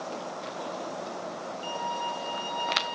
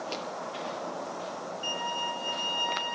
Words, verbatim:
(no speech)